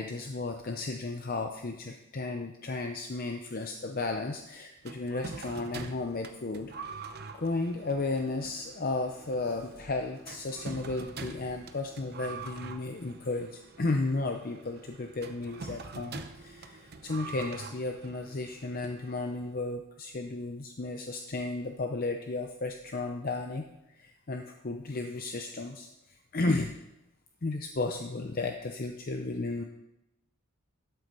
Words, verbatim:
It is worth considering how future trend- trends may influence the balance between restaurant and homemade food. Growing awareness of uh, health, sustainability, and personal well-being may encourage more people to prepare meals at home. Simultaneously, urbanization and demanding work schedules may sustain the popularity of restaurant dining and food delivery systems. It is possible that the future will